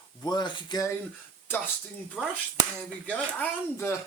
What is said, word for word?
work again, dusting brush, there we go, and uh,